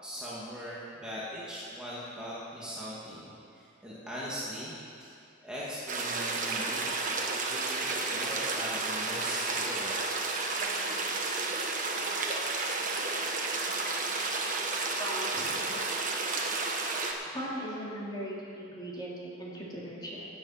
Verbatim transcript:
somewhere, but each one taught me something. And honestly, experimenting is more fun than most people. Fun is an underrated ingredient in entrepreneurship.